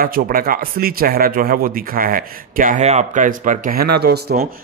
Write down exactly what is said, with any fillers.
चोपड़ा का असली चेहरा जो है वो दिखा है। क्या है आपका इस पर कहना दोस्तों,